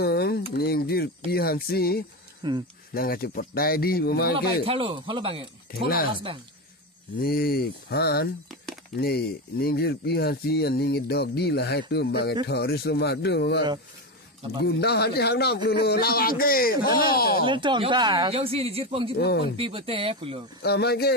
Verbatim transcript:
Ning dir pihan si. Nang cepot dai di memang ke. Halo, halo bang. Halo mas bang. Ni pan. Ni ning dir pihan si ning dog di lah hai tu bang thori sama tu bang. Gunda hati hang nam dulu lawak ke. Oh, ni contoh. Yang si di jepang jepang pi bete ya pulo. Ah mai ke.